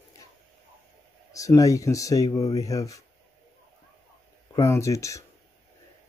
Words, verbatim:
So now you can see where we have grounded